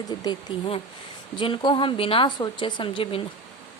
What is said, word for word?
देती हैं, जिनको हम बिना सोचे समझे बिना